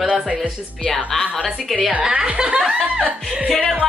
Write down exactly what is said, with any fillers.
Todas eyelashes piado. Ah, ahora sí quería. ¿Verdad? Tiene